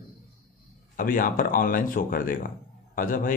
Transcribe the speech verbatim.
अभी यहाँ पर ऑनलाइन शो कर देगा। अच्छा भाई